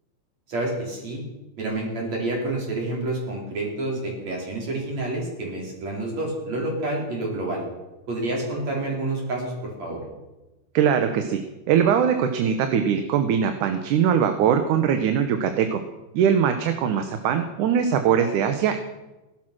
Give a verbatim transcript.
Sabes que sí. Mira, me encantaría conocer ejemplos concretos de creaciones originales que mezclan los dos, lo local y lo global. ¿Podrías contarme algunos casos, por favor? Claro que sí. El bao de cochinita pibil combina pan chino al vapor con relleno yucateco y el matcha con mazapán une sabores de Asia